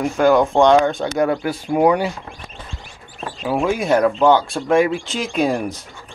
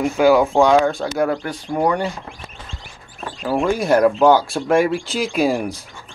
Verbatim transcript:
Fellow Flyers, I got up this morning and we had a box of baby chickens.